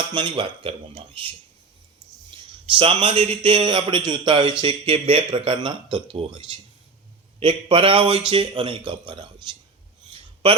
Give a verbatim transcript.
પરમાત્માની વાત કરવામાં આવી છે. સામાન્ય રીતે આપણે જોતા હોય છે કે બે પ્રકારના તત્વો હોય છે, એક પરા હોય છે અને એક અપરા હોય છે.